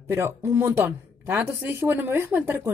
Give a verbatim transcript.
pero un montón. ¿tá? Entonces dije, bueno, me voy a juntar con